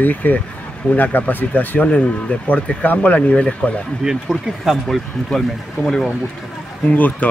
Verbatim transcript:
Dije una capacitación en deporte handball a nivel escolar. Bien, ¿por qué handball puntualmente? ¿Cómo le va? Un gusto. Un gusto.